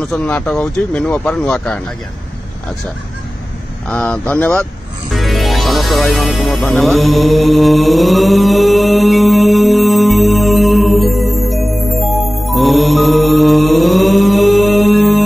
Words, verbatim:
नाटक होची मेनू अपार नुआ कहानी। अच्छा धन्यवाद समस्त भाई मान को धन्यवाद।